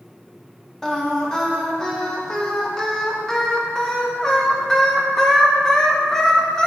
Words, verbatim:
Uh, uh, uh.